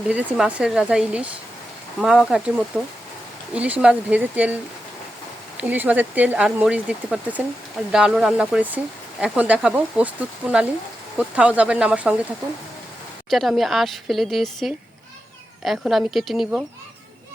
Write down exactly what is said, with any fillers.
ভেজেছি মাছের রাজা ইলিশ, মাওয়া কাঠির মতো ইলিশ মাছ ভেজে তেল ইলিশ মাছের তেল আর মরিচ দেখতে পারতেছেন, আর ডালও রান্না করেছি। এখন দেখাবো প্রস্তুত প্রণালী। কোথাও যাবেন না, আমার সঙ্গে থাকুন। এটা আমি আঁশ ফেলে দিয়েছি, এখন আমি কেটে নিব।